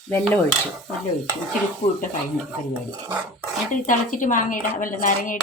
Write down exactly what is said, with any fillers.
വെള്ളം ഒഴിച്ചു വെള്ളം ഒഴിച്ചു ഇച്ചിരി ഉപ്പ് ഇട്ട് കഴിഞ്ഞു പരിപാടി. എന്നിട്ട് തിളച്ചിട്ട് മാങ്ങ ഇടാം, വെള്ളം നാരങ്ങ